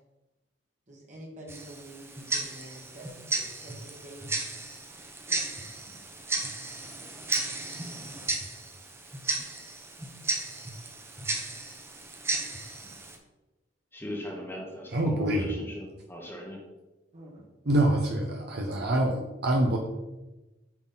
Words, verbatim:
Does anybody know when you consider manifest the date? She was trying to manifest I'm a a believer. relationship. Oh, sorry, Nick. Hmm. No, it's, I, I don't. I don't.